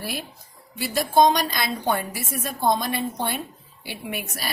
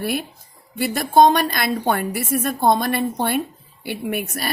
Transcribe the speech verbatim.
with the common end point. This is a common end point. It makes an